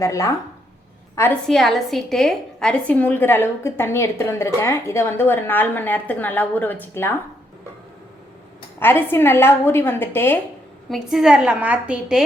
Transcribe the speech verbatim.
வந்துடலாம். அரிசியை அலசிட்டு அரிசி மூழ்கிற அளவுக்கு தண்ணி எடுத்துகிட்டு வந்திருக்கேன். இதை வந்து ஒரு நாலு மணி நேரத்துக்கு நல்லா ஊற வச்சுக்கலாம். அரிசி நல்லா ஊறி வந்துட்டு மிக்ஸி ஜாரில் மாற்றிட்டு